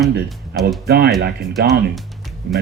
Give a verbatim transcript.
I will die like Ngannou.